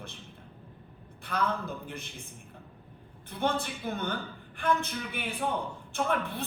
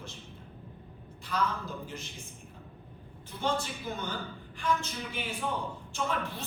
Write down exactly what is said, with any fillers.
것입니다. 다음 넘겨주시겠습니까? 두 번째 꿈은 한 줄기에서 정말 무서운